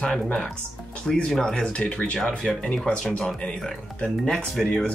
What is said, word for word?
time and Max. Please do not hesitate to reach out if you have any questions on anything. The next video is